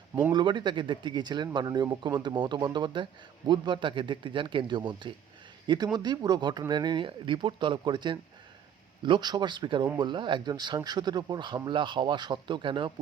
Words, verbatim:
মঙ্গলবারই তাকে দেখতে গিয়েছিলেন মাননীয় মুখ্যমন্ত্রী মমতা বন্দ্যোপাধ্যায়, বুধবার তাকে দেখতে যান কেন্দ্রীয় মন্ত্রী। ইতিমধ্যেই পুরো ঘটনা নিয়ে রিপোর্ট তলব করেছেন লোকসভার স্পিকার ওম বিড়লা। একজন সাংসদের ওপর হামলা হওয়া সত্ত্বেও কেন